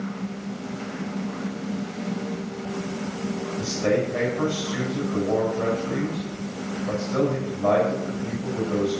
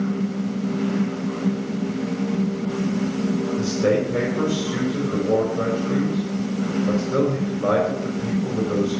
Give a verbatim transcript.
The state paper uses the war crime trees, but still lies with the people with those